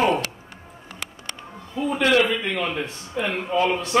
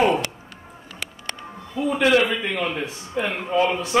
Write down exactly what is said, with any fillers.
Who did everything on this? And all of a sudden